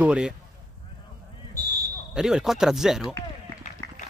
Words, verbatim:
Arriva il quattro a zero.